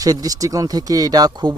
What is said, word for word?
সেই দৃষ্টিকোণ থেকে এটা খুব